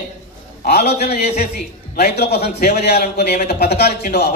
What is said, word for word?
ఆలోచన చేసేసి రైతుల కోసం సేవ చేయాలనుకుని ఏమైతే పథకాలు ఇచ్చిండో